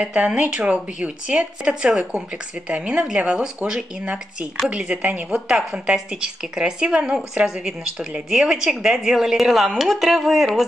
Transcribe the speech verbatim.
Это Natural Beauty. Это целый комплекс витаминов для волос, кожи и ногтей. Выглядят они вот так фантастически красиво. Ну, сразу видно, что для девочек, да, делали перламутровые, розовые.